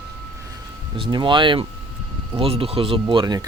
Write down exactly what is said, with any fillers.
Знімаємо воздухозаборник.